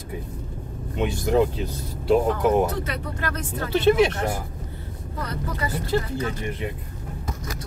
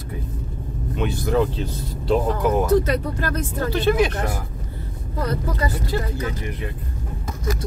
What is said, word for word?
Mój wzrok jest dookoła. O, tutaj, po prawej stronie. No to się wjeżdża. Po, pokaż no, gdzie ty jedziesz jak...